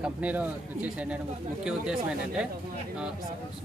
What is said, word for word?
కంపెనీలో వచ్చేసి ఏంటంటే ముఖ్య ఉద్దేశం ఏంటంటే